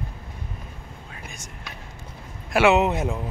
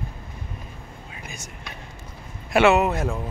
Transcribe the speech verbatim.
Where is it? Hello, hello.